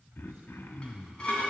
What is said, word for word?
(no speech)